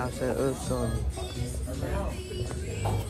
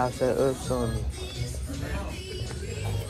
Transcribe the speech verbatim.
I said, uh, son.